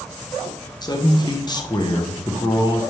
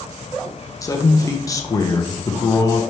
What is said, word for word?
seven feet square, the broad